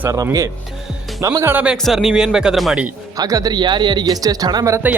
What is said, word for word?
Sir ನಮಗೆ ನಮಗೆ ಹಣ ಬೇಕು ಸರ್, ನೀವೇನು ಬೇಕಾದ್ರೆ ಮಾಡಿ. ಹಾಗಾದರೆ ಯಾರ್ಯಾರಿಗೆ ಎಷ್ಟೆಷ್ಟು ಹಣ ಬರುತ್ತೆ,